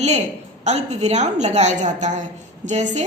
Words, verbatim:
पहले अल्प विराम लगाया जाता है, जैसे